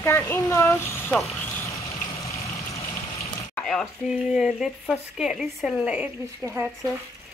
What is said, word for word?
Caín sovs. Der er også lige lidt forskellig salat, vi skal have til.